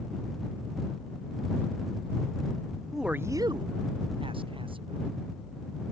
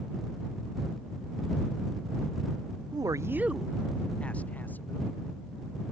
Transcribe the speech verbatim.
"Who are you?" asked Hassebu.